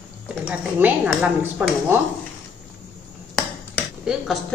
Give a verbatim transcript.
எல்லாத்தையுமே நல்லா மிக்ஸ் பண்ணுவோம். இது கஸ்தூரி